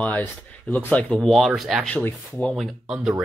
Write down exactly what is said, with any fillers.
It looks like the water's actually flowing under it.